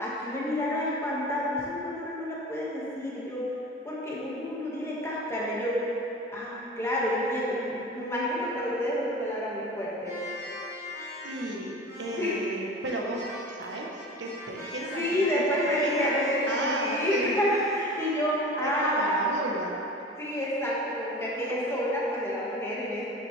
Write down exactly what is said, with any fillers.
Aquí me mirarás espantado, eso no, no, no la puedes decir. Yo, porque uno tiene cáscara. Yo, ah, claro, entiendo. Imagino que ustedes es una palabra muy fuerte. Sí, eh, pero vos sabes que te sí, después me dije, ah, sí. Y yo, ah, sí, exacto, porque aquella zona pues, de la mujer